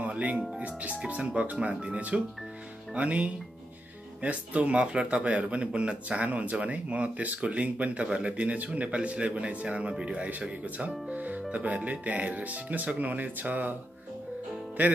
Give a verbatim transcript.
Link description बक्समा दिनेछु। अनि यस्तो मफलर तपाईहरु पनि बुन्न चाहनुहुन्छ भने म त्यसको लिंक पनि तपाईहरुलाई दिनेछु। नेपाली सिलाइ बुनाइ च्यानलमा भिडियो आइसकेको छ, तपाईहरुले त्यहाँ हेरेर सिक्न सक्नुहुनेछ।